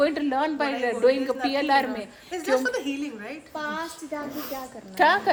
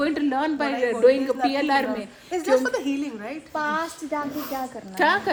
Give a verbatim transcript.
going to learn by doing P L R में. It's just for the healing, right? Past जाके क्या करना? क्या